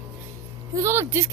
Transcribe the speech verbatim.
There's all the disc